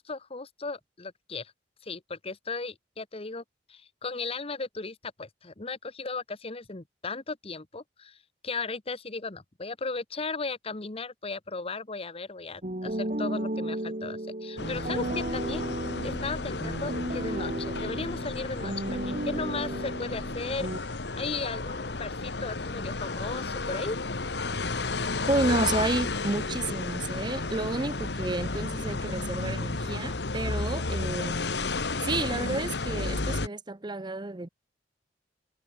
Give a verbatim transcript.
justo, justo lo que quiero. Sí, porque estoy, ya te digo, con el alma de turista puesta. No he cogido vacaciones en tanto tiempo que ahorita sí digo, no, voy a aprovechar, voy a caminar, voy a probar, voy a ver, voy a hacer todo lo que me ha faltado hacer. Pero sabes que también estaba pensando que de noche, deberíamos salir de noche también. ¿Qué nomás se puede hacer? ¿Hay algún parcito así medio famoso por ahí? Uy, no, o sea, hay muchísimos, ¿eh? Lo único que entonces hay que reservar energía, pero eh, sí, la verdad es que esta ciudad está plagada de